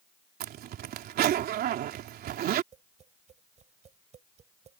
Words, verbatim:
(no speech)